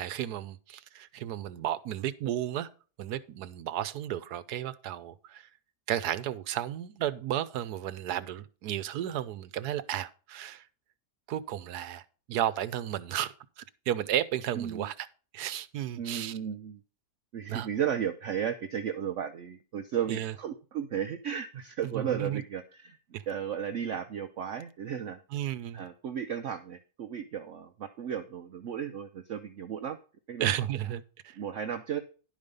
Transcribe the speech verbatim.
Tại khi mà khi mà mình bỏ mình biết buông á, mình biết mình bỏ xuống được rồi cái bắt đầu căng thẳng trong cuộc sống nó bớt hơn mà mình làm được nhiều thứ hơn mà mình cảm thấy là, à, cuối cùng là do bản thân mình, do mình ép bản thân mình Ừm. quá. Ừm. Ừm, ừm. Mình Đó. mình rất là hiểu cái, a, cái trải nghiệm của bạn, thì hồi xưa mình Yeah. cũng cũng thế. Hồi xưa có đợt là mình, ờ, ờ, gọi là, đi làm nhiều quá ấy, thế nên là, Ừm. à, cũng bị căng thẳng này, cũng bị, kiểu, ờ, mặt cũng, kiểu, nổi nổi mụn ấy. Ôi, hồi xưa mình nhiều mụn lắm, cách đây khoảng, à, một hai năm trước.